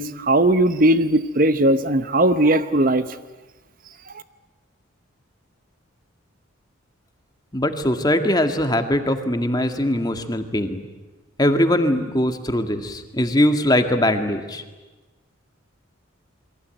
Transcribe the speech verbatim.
how you deal with pressures, and how react to life. But society has a habit of minimizing emotional pain. Everyone goes through this, is used like a bandage.